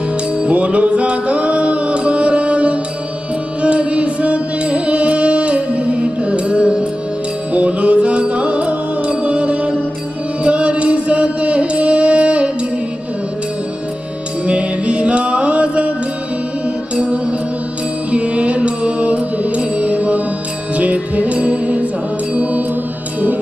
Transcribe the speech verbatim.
बोलो जाता बरल करी सते नीट बोलो जाता बरल करी सते नीट मेली लाज भीत केलो देवा जेथे जातो